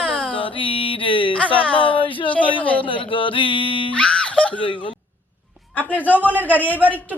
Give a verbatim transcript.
গরি রে সানাবাসো জৈবনের গরি জৈবন আপনার যৌবনের গাড়ি এইবার একটু